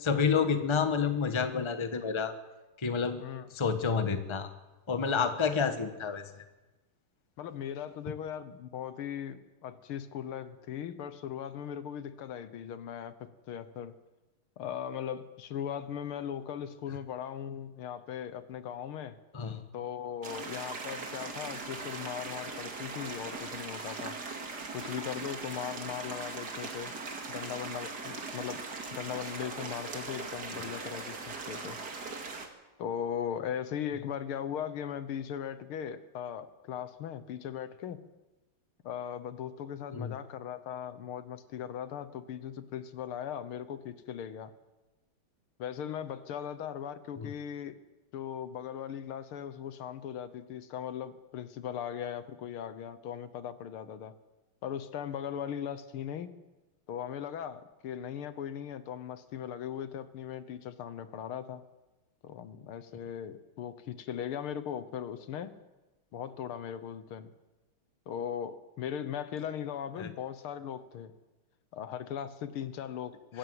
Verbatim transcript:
सभी लोग इतना मतलब मज़ाक बनाते थे मेरा कि मतलब हम्म। सोचो मत इतना। और मतलब आपका क्या सीन था वैसे? मतलब मेरा तो देखो यार, बहुत ही अच्छी स्कूल लाइफ थी, पर शुरुआत में मेरे को भी दिक्कत आई थी जब मैं फिफ्थ या फिर अ, मतलब शुरुआत में मैं लोकल स्कूल में पढ़ा हूँ यहाँ पे अपने गांव में। हाँ, तो यहाँ पर क्या था कि सिर्फ मार मार पड़ती थी और कुछ नहीं होता था। कुछ भी कर दो तो मार मार लगा देते थे। डंडा वंडा, मतलब डंडा वंडे से मारते थे, एकदम बढ़िया तरह से खींचते थे। तो ऐसे ही एक बार क्या हुआ कि मैं पीछे बैठ के आ, क्लास में पीछे बैठ के आ, ब- दोस्तों के साथ हम्म, मजाक कर रहा था, मौज मस्ती कर रहा था, तो पीछे से प्रिंसिपल आया, मेरे को खींच के ले गया। वैसे मैं बच जाता था हर बार, क्योंकि हम्म, जो बगल वाली क्लास है उस वो शांत हो जाती थी, इसका मतलब प्रिंसिपल आ गया या फिर कोई आ गया तो हमें पता पड़ जाता था। पर उस टाइम बगल वाली क्लास थी नहीं, तो हमें लगा कि नहीं है, कोई नहीं है, तो हम मस्ती में लगे हुए थे अपनी में, टीचर सामने पढ़ा रहा था। तो हम ऐसे, वो खींच के ले गया मेरे को, फिर उसने बहुत तोड़ा मेरे को उस दिन। तो मेरे मैं अकेला नहीं था वहां पे, बहुत सारे लोग थे। अ, हर क्लास से तीन चार लोग